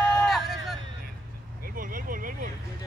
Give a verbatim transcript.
Well ball, well ball, well ball.